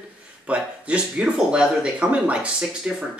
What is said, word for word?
But just beautiful leather. They come in like six different